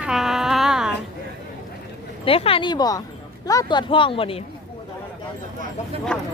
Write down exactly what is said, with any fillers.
ค่ะเด้ค่ะนี่บ่รอดตรวจท้องบ่นี่